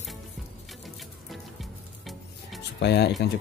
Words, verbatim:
supaya ikan